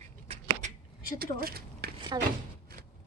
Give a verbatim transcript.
Jag tror. A ver.